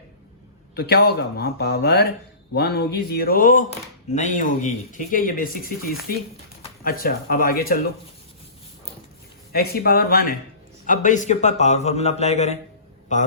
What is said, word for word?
तो क्या होगा, वहां पावर वन होगी, जीरो नहीं होगी। ठीक है, ये बेसिक सी चीज थी। अच्छा, अब आगे चल लो। एक्स की पावर वन है, अब भाई इसके ऊपर पावर फॉर्मूला अप्लाई करें।